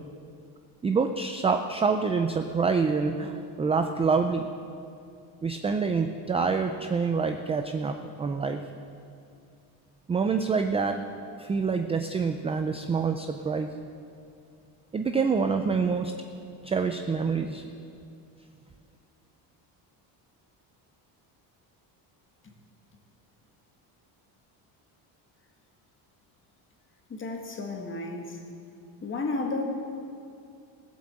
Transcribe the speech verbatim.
We both shou- shouted in surprise and laughed loudly. We spent the entire train ride catching up on life. Moments like that feel like destiny planned a small surprise. It became one of my most cherished memories. That's so nice. One other